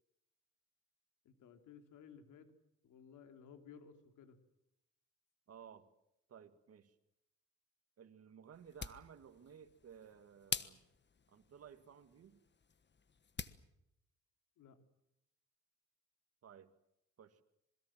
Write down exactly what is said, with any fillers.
انت قلت لي السؤال اللي فات والله اللي هو بيرقص وكده. اه طيب ماشي. المغني ده عمل اغنيه آه... Until I Found You. لا. طيب خش.